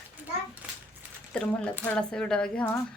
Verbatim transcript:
तर म्हणलं थोडासा व्हिडिओ घ्यावा